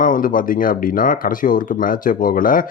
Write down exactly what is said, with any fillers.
வந்து பார்த்தீங்க அப்படின்னா கடைசி ஓவருக்கு மேட்சே போகலை.